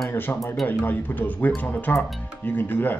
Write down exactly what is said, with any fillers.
or something like that, you know, you put those whips on the top, you can do that.